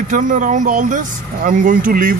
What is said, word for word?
Turn around all this. I'm going to leave